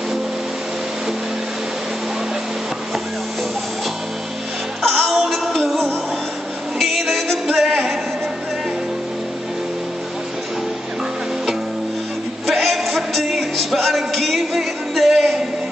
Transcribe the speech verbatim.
But I give it there.